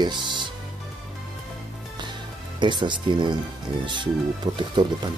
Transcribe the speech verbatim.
Es, estas tienen eh, su protector de pantalla.